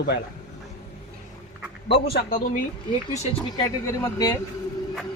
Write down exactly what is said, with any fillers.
रुपयाला बघू शकता तुम्ही. एकवीस एच पी कॅटेगरी मध्ये